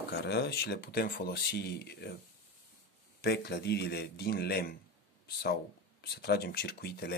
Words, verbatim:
și le putem folosi pe clădirile din lemn sau să tragem circuitele